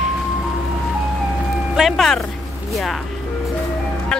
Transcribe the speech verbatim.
Lempar. Iya.